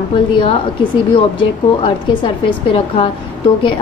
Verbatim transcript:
example दिया, किसी भी ऑब्जेक्ट को अर्थ के सरफेस पे रखा तो क्या